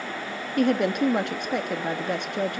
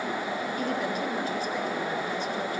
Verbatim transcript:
He had been too much expected by the best judges.